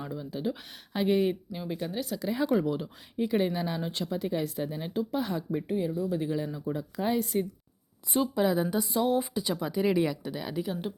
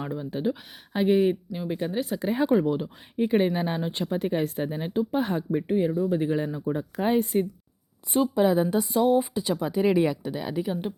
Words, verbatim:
ಮಾಡುವಂಥದ್ದು. ಹಾಗೆ ನೀವು ಬೇಕಂದರೆ ಸಕ್ಕರೆ ಹಾಕ್ಕೊಳ್ಬೋದು. ಈ ಕಡೆಯಿಂದ ನಾನು ಚಪಾತಿ ಕಾಯಿಸ್ತಾ ಇದ್ದೇನೆ. ತುಪ್ಪ ಹಾಕಿಬಿಟ್ಟು ಎರಡೂ ಬದಿಗಳನ್ನು ಕೂಡ ಕಾಯಿಸಿ ಸೂಪರ್ ಆದಂಥ ಸಾಫ್ಟ್ ಚಪಾತಿ ರೆಡಿ ಆಗ್ತದೆ. ಅದಕ್ಕಂತೂ